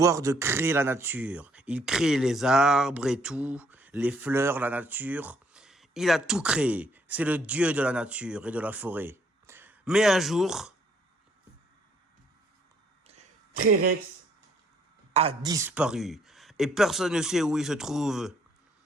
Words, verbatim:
pouvoir de créer la nature. Il crée les arbres et tout, les fleurs, la nature. Il a tout créé. C'est le Dieu de la nature et de la forêt. Mais un jour, T-Rex a disparu. Et personne ne sait où il se trouve.